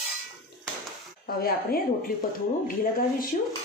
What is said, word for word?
હવે આપણે રોટલી પર થોડું ઘી લગાવીશું.